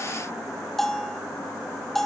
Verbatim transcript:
(no speech)